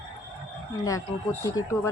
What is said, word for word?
দেখো উপর থেকে একটু আবার